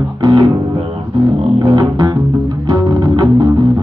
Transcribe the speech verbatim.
(no speech)